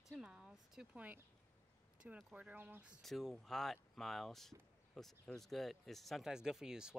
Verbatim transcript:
Two miles, two point two and a quarter almost. Two hot miles. It was, it was good. It's sometimes good for you to sweat.